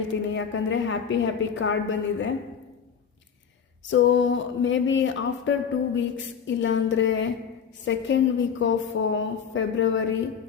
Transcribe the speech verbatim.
ಹೇಳ್ತೀನಿ, ಯಾಕಂದರೆ happy happy card ಬಂದಿದೆ. So may be after two weeks ಇಲ್ಲ ಅಂದರೆ ಸೆಕೆಂಡ್ ವೀಕ್ ಆಫ್ ಫೆಬ್ರವರಿ